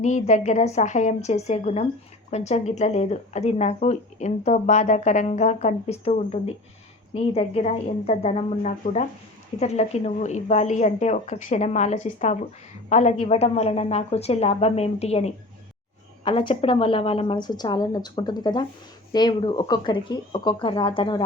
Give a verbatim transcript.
నీ దగ్గర సహాయం చేసే గుణం కొంచెం గిట్ల లేదు. అది నాకు ఎంతో బాధాకరంగా కనిపిస్తూ ఉంటుంది. నీ దగ్గర ఎంత ధనం ఉన్నా కూడా ఇతరులకి నువ్వు ఇవ్వాలి అంటే ఒక్క క్షణం ఆలోచిస్తావు, వాళ్ళకి ఇవ్వటం వలన నాకు వచ్చే లాభం ఏమిటి అని. అలా చెప్పడం వల్ల వాళ్ళ మనసు చాలా నొచ్చుకుంటుంది కదా. దేవుడు ఒక్కొక్కరికి ఒక్కొక్క రాతను